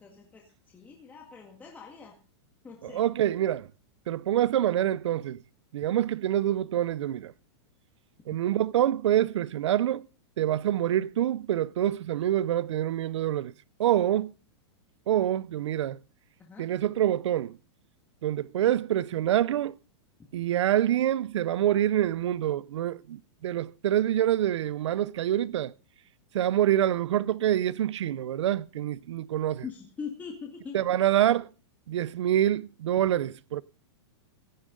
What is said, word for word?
Entonces, pues sí, la pregunta es válida. Ok, mira, te lo pongo de esta manera entonces. Digamos que tienes dos botones, yo mira. En un botón puedes presionarlo, te vas a morir tú, pero todos tus amigos van a tener un millón de dólares. O, o, yo mira, Ajá. tienes otro botón donde puedes presionarlo y alguien se va a morir en el mundo. De los tres billones de humanos que hay ahorita, se va a morir, a lo mejor toca y es un chino, ¿verdad? Que ni, ni conoces. Te van a dar diez mil dólares por